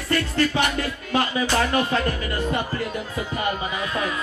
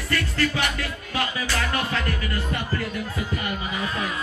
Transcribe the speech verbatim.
sixty pound this, but me buy no for them, and I stop play them so tall, man, I find